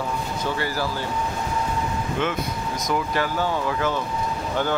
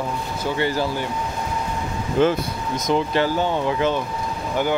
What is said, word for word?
Çok heyecanlıyım. Öf, bir soğuk geldi ama bakalım. Hadi bakalım.